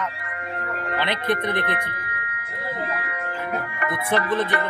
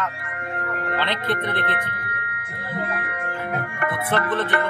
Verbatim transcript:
অনেক ক্ষেত্রে দেখেছি উৎসবগুলো যেগুলো